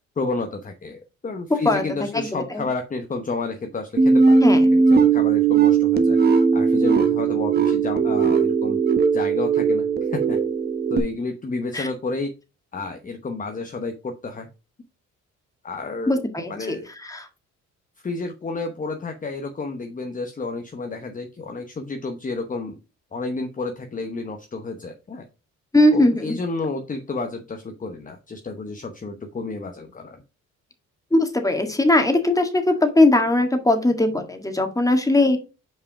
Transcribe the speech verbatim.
প্রবণতা থাকে। কারণ খুব ফ্রিজে বড়টা কিন্তু থাকে আসলে একদমই সব তাই। খাবার আপনি এরকম জমা রেখে তো আসলে খেতে পারেন না। হ্যাঁ। দেখা গেছে অনেক খাবার এরকম নষ্ট হয়ে যায়। আর ফ্রিজের মধ্যে হয়তো অত বেশি জাম আ এরকম জায়গাও থাকে না। তো এগুলো একটু বিবেচনা করেই আ এরকম বাজার সদাই করতে হয়। আর বুঝতে মানে পেরেছি। ফ্রিজের কোণে পড়ে থাকা এরকম দেখবেন যে আসলে অনেক সময় দেখা যায় কি অনেক সবজি-টবজি এরকম অনেকদিন পড়ে থাকলে এগুলি নষ্ট হয়ে যায়। হ্যাঁ? হুম, তো হুম, হুম। এইজন্য অতিরিক্ত বাজারটা আসলে করি না। চেষ্টা করি যে সবসময় একটু কমিয়ে বাজার করার। বুঝতে পেরেছি। না, এটা কিন্তু আসলে খুব আপনি দারুণ একটা পদ্ধতি বলে যে যখন আসলে